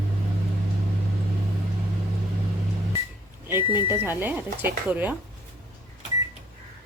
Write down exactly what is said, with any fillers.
एक मिनिट झाले, आता चेक करूया.